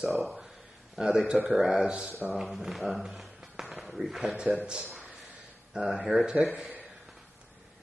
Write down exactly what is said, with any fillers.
So uh, they took her as um, an unrepentant uh, heretic.